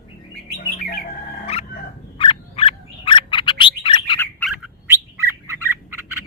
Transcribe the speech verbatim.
(no speech)